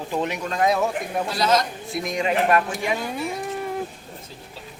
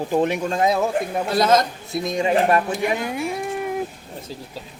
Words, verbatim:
Putulin ko na nga, oh. Tingnan mo, sinira yung bakod yan.